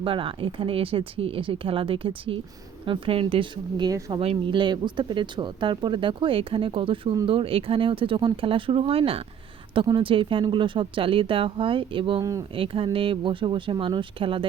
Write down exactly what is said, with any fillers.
এবার এখানে এসেছি, এসে খেলা দেখেছি ফ্রেন্ডদের সঙ্গে সবাই মিলে, বুঝতে পেরেছো। তারপরে দেখো এখানে কত সুন্দর, এখানে হচ্ছে যখন খেলা শুরু হয় না তখন হচ্ছে এই ফ্যানগুলো সব চালিয়ে দেওয়া হয় এবং এখানে বসে বসে মানুষ খেলা দেখে।